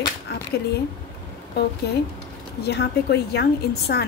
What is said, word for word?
आपके लिए। ओके, यहाँ पे कोई यंग इंसान